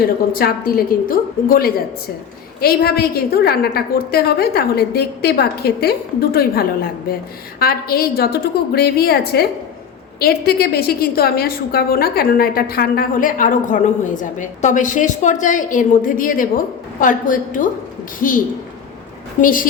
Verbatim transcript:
এরকম চাপ দিলে কিন্তু গলে যাচ্ছে। এইভাবেই কিন্তু রান্নাটা করতে হবে, তাহলে দেখতে বা খেতে দুটোই ভালো লাগবে। আর এই যতটুকু গ্রেভি আছে এর থেকে বেশি কিন্তু আমি আর শুকাবো না, কেননা এটা ঠান্ডা হলে আরও ঘন হয়ে যাবে। তবে শেষ পর্যায়ে এর মধ্যে দিয়ে দেব অল্প একটু ঘি মিশিয়ে